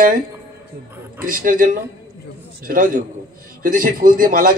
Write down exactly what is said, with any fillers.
কৃষ্ণের জন্য, সেটাও যোগ্য। যদি সেই ফুল দিয়ে মালা